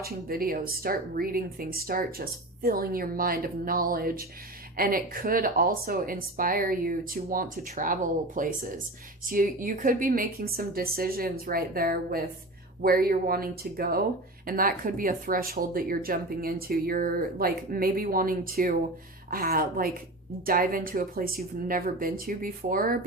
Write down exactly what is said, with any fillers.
watching videos, start reading things, start just filling your mind of knowledge. And it could also inspire you to want to travel places. So you, you could be making some decisions right there with where you're wanting to go. And that could be a threshold that you're jumping into. You're like maybe wanting to uh, like dive into a place you've never been to before.